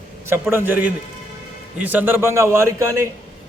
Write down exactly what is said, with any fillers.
చెప్పడం జరిగింది। ఈ సందర్భంగా వారికి కానీ